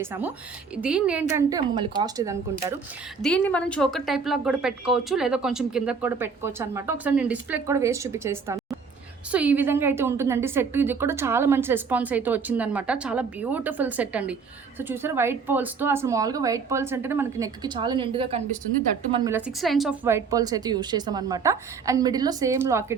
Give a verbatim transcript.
చేసాము. దీన్ని ఏంటంటే మళ్ళీ కాస్ట్ ఇది అనుకుంటారు. దీన్ని మనం చోకర్ టైప్ లాగా కూడా పెట్టుకోవచ్చు, లేదా కొంచెం కిందకు కూడా పెట్టుకోవచ్చు అనమాట. ఒకసారి నేను డిస్ప్లేకి కూడా వేసి చూపించేస్తాను. సో ఈ విధంగా అయితే ఉంటుందండి సెట్. ఇది కూడా చాలా మంచి రెస్పాన్స్ అయితే వచ్చిందనమాట. చాలా బ్యూటిఫుల్ సెట్ అండి. సో చూసారు వైట్ పోల్స్తో. అసలు మామూలుగా వైట్ పోల్స్ అంటేనే మనకి నెక్కి చాలా నిండుగా కనిపిస్తుంది. దట్టు మనం ఇలా six lines off white poles అయితే యూజ్ చేసాం అనమాట. అండ్ మిడిల్లో సేమ్ లాకెట్